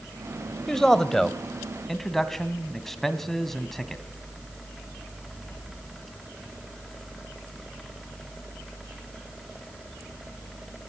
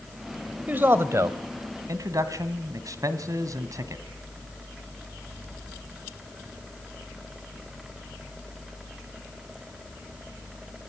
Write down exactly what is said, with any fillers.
Here's all the dough. Introduction, expenses, and ticket.